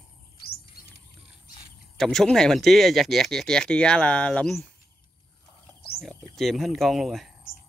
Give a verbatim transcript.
Còng súng này mình chỉ dạt dạt dạt dạt đi ra là lụm. Chìm hết con luôn rồi.